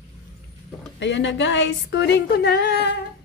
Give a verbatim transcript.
Ayan na guys, kunin ko na.